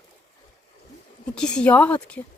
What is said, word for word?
Якісь ягодки.